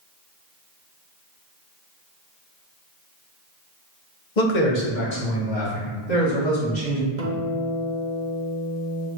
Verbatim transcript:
Look there, said Maximilian, laughing. There is her husband changing.